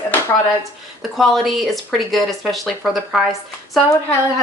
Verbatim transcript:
of the product. The quality is pretty good, especially for the price. So I would highly, highly